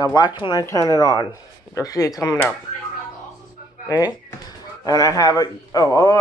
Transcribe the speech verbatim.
Now watch when I turn it on. You'll see it coming up. Okay? And I have it. Oh, oh.